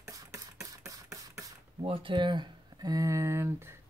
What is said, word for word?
water and